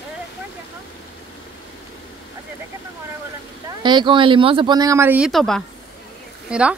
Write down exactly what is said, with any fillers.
Eh, con el limón se ponen amarillitos, pa. Mira.